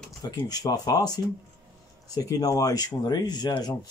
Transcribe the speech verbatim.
Aqui o que estou a falar, assim. Isso aqui não há esconderijo, já,